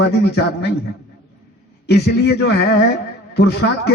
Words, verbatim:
विचार नहीं है। इसलिए जो है पुरुषार्थ